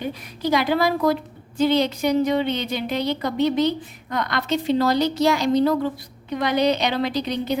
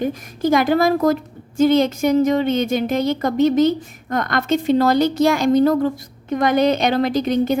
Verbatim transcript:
कि Gattermann coach reaction जो reagent है ये कभी भी आपके फिनोलिक या एमिनो ग्रुप्स वाले एरोमेटिक रिंग के